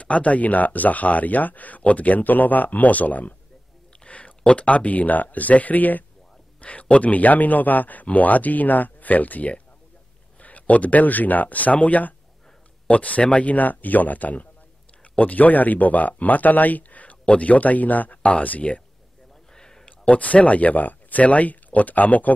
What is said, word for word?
Adajina Zachária, od Gentonova Mozolam, od Abína Zechrije, od Mijaminova Moadína Feltije, od Belžina Samuja, od Semajina Jonatan, od Jojaribova Matanaj, od Jodajina Ázije, od Selajeva Celaj, od Amokova